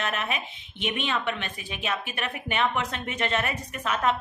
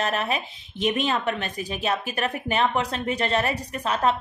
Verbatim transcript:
जा रहा है, ये भी यहाँ पर मैसेज है कि आपकी तरफ एक नया पर्सन भेजा जा रहा है जिसके साथ आप